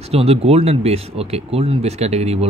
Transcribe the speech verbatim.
Next வந்து golden base. Okay, golden base category போல்